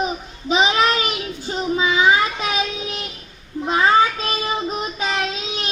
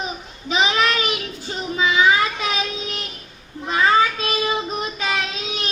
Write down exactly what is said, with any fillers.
దొరలించు మా తల్లి వా తెలుగు తల్లి